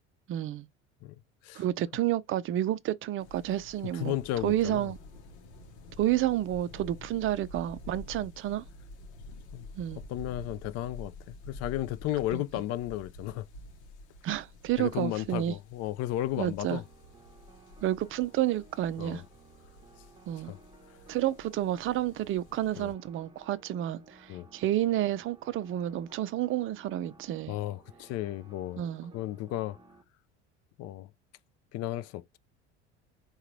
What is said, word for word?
음. 그리고 대통령까지, 미국 대통령까지 했으니 두 뭐 번째 더 하고 있잖아. 이상 더 이상 뭐 더 높은 자리가 많지 않잖아. 음. 어떤 면에서는 대단한 것 같아. 그래서 자기는 대통령 월급도 안 받는다 그랬잖아. 필요가 돈 없으니. 많다고. 어, 그래서 월급 안 맞아. 받아. 월급 푼돈일 거 아니야. 어, 음. 참. 트럼프도 막 사람들이 욕하는 어, 사람도 많고 하지만 응. 개인의 성과로 보면 엄청 성공한 사람이지. 아, 그치. 뭐, 응. 그건 누가, 어, 비난할 수 없,